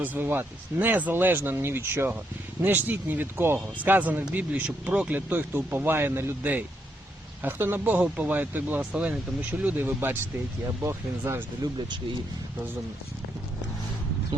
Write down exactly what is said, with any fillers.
розвиватись, незалежно ні від чого. Не ждіть ні від кого. Сказано в Біблії, що проклят той, хто уповає на людей. А хто на Бога уповає, той благословений, тому що люди, ви бачите, які, а Бог, він завжди люблячий і розумний.